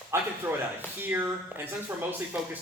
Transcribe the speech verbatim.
I can throw it out of here, and since we're mostly focused